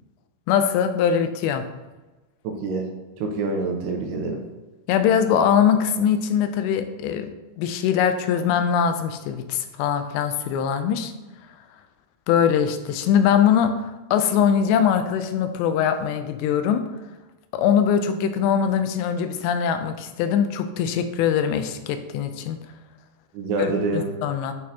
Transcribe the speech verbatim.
Nasıl? Böyle bitiyor. Çok iyi. Çok iyi oynadın. Tebrik ederim. Ya biraz bu ağlama kısmı için de tabii e, bir şeyler çözmem lazım, işte Vicks falan filan sürüyorlarmış. Böyle işte. Şimdi ben bunu asıl oynayacağım. Arkadaşımla prova yapmaya gidiyorum. Onu böyle çok yakın olmadığım için önce bir seninle yapmak istedim. Çok teşekkür ederim eşlik ettiğin için. Rica Görüşürüz ederim. sonra.